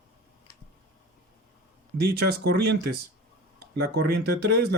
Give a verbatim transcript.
dichas corrientes. La corriente tres, la